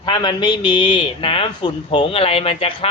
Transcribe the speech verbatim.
ถ้ามันไม่มีน้ำฝุ่นผงอะไรมันจะเข้า